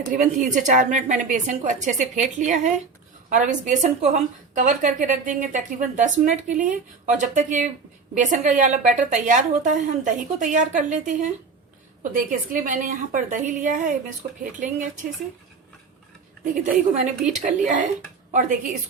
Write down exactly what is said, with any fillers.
तकरीबन तीन से चार मिनट मैंने बेसन को अच्छे से फेंट लिया है और अब इस बेसन को हम कवर करके रख देंगे तकरीबन दस मिनट के लिए। और जब तक ये बेसन का ये वाला बैटर तैयार होता है हम दही को तैयार कर लेते हैं। तो देखिए इसके लिए मैंने यहाँ पर दही लिया है, मैं इसको फेंट लेंगे अच्छे से। देखिए दही को मैंने बीट कर लिया है और देखिए इस